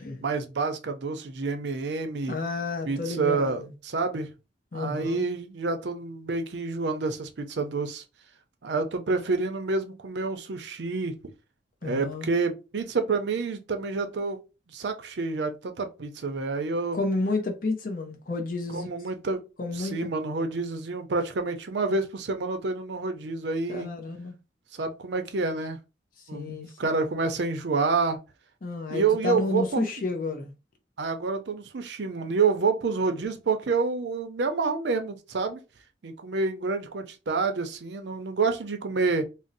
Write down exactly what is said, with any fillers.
mais básica, doce de eme e eme, ah, pizza, sabe? Uhum. Aí já tô bem que enjoando dessas pizzas doces. Aí eu tô preferindo mesmo comer um sushi, é, uhum. porque pizza pra mim também já tô de saco cheio já de tanta pizza, velho. Aí eu Come muita pizza, mano? Rodízio. Como muita, Como sim, muita... mano, rodíziozinho, praticamente uma vez por semana eu tô indo no rodízio, aí Caramba. Sabe como é que é, né? Sim, o sim. cara começa a enjoar. Ah, e aí eu, tu tá eu no, vou no sushi pro... agora. Agora eu tô no sushi, mano. E eu vou pros rodízios porque eu, eu me amarro mesmo, sabe? Em comer em grande quantidade, assim. Não, não gosto de comer